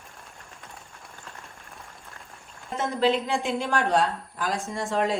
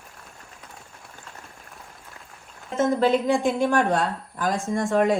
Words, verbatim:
ಮತ್ತೊಂದು ಬೆಳಿಗ್ಗೆ ತಿಂಡಿ ಮಾಡುವ, ಆಲಸಿನ ಸೊಳ್ಳೆ